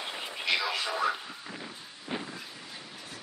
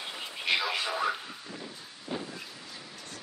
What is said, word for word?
eight oh four.